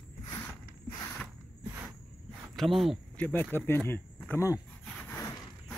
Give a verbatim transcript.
Come on, get back up in here. Come on.